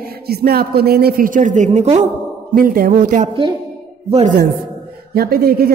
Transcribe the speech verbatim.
जिसमें आपको नए नए फीचर्स देखने को मिलते हैं, वो होते हैं आपके वर्जन्स। यहाँ पे देखिए